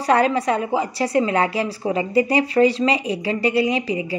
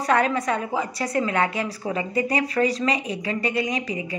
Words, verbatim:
सारे मसालों को अच्छे से मिला के हम इसको रख देते हैं फ्रिज में एक घंटे के लिए। फिर एक